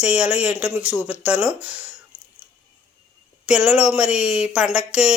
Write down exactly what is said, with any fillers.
చేయాలో ఏంటో మీకు చూపిస్తాను. పిల్లలు మరి పండక్కి